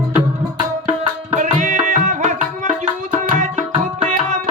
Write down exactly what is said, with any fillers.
(no speech)